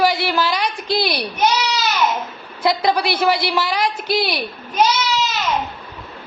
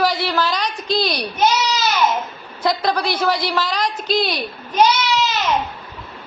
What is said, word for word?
शिवाजी महाराज की जय। छत्रपती शिवाजी महाराज की जय।